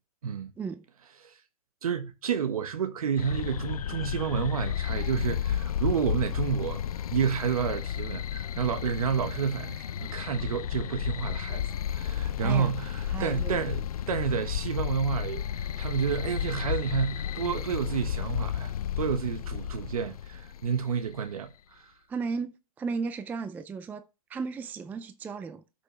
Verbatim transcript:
嗯。嗯。就是这个我是不是可以看成一个中中西方文化的差异？就是如果我们在中国，一个孩子老在这提问，然后老然后老师的反应是，你看这个这个不听话的孩子，然后哎呀，哎，但但是对。但是在西方文化里，他们觉得，哎呦，这孩子你看多多有自己想法呀，多有自己的主主见。您同意这观点吗？他们他们应该是这样子的，就是说他们是喜欢去交流。